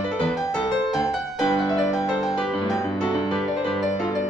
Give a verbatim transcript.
(no speech)